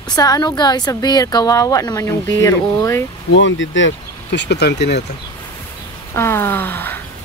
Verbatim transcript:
Sa ano guys, sa beer, kawawa naman yung beer, oy. Wounded there. Tush pa tantineta. Ah.